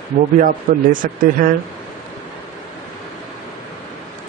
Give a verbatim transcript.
वो भी आप ले सकते हैं।